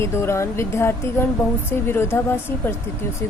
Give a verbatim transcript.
के दौरान विद्यार्थीगण बहुत से विरोधाभासी परिस्थितियों से